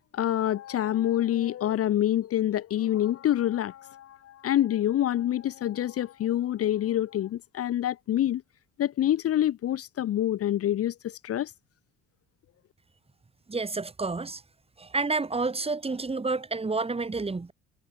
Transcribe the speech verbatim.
a chamomile or a mint in the evening to relax. And do you want me to suggest a few daily routines and that meal that naturally boosts the mood and reduce the stress? Yes, of course. And I'm also thinking about environmental impact.